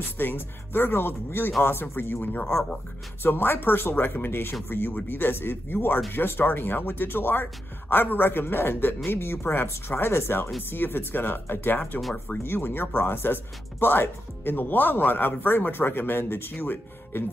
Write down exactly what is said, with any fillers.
things that are going to look really awesome for you in your artwork. So my personal recommendation for you would be this. If you are just starting out with digital art, I would recommend that maybe you perhaps try this out and see if it's going to adapt and work for you in your process. But in the long run, I would very much recommend that you would invest